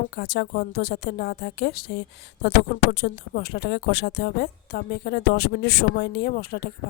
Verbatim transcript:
কাঁচা গন্ধ যাতে না থাকে সে ততক্ষণ পর্যন্ত মশলাটাকে কষাতে হবে। তো আমি এখানে দশ মিনিট সময় নিয়ে মশলাটাকে